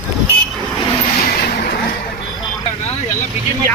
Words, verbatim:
ಎಲ್ಲ